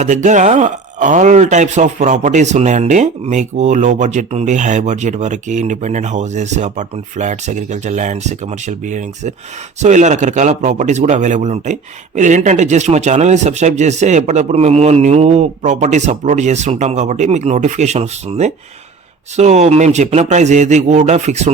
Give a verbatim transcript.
మా దగ్గర all types of properties ఉన్నాయండి. మీకు లో బడ్జెట్ నుండి హై బడ్జెట్ వరకు independent houses, apartment flats, agriculture lands, commercial buildings, so ఇలా రకరకాల ప్రాపర్టీస్ కూడా అవైలబుల్ ఉంటాయి. మీరు ఏంటంటే జస్ట్ మా ఛానల్ని సబ్స్క్రైబ్ చేస్తే ఎప్పటికప్పుడు మేము న్యూ ప్రాపర్టీస్ అప్లోడ్ చేస్తుంటాం కాబట్టి మీకు నోటిఫికేషన్ వస్తుంది. సో మేము చెప్పిన ప్రైస్ ఏది కూడా ఫిక్స్